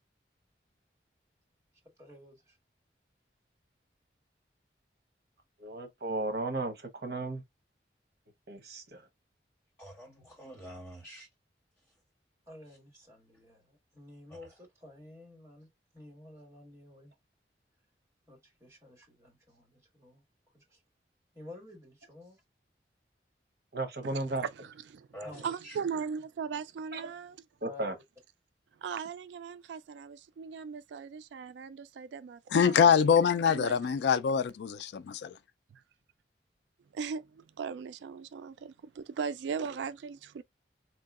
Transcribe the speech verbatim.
شفقیداتش. خانم باران هم فکر کنم نیستن. باران رو کال همش. آره نیستن دیگه. نیما آره. افتاد پایین. من نیما الان نیمایی نوتیفیکیشنش دیدم که اومده تو. کجاست نیما رو میبینی شما؟ نه فکر کنم رفت. آقا من صحبت کنم. بفرم. اولا که من خسته نباشید میگم به ساید شهروند و ساید مافیا. این قلبا من ندارم، این قلبا برات گذاشتم مثلا. قربون شما، شما هم خیلی خوب بودی. بازیه واقعا خیلی طول